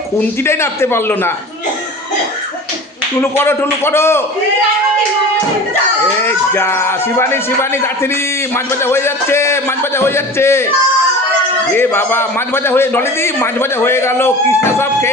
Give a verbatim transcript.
খুন্তিটাই নাড়তে পারলো না। টুলু করো টুলু করো। এই যা শিবানী শিবানী তাড়াতাড়ি মাছ ভাজা হয়ে যাচ্ছে মাছ ভাজা হয়ে যাচ্ছে। এ বাবা মাছ ভাজা হয়ে ডলিদি মাছ ভাজা হয়ে গেল। কৃষ্ণা সব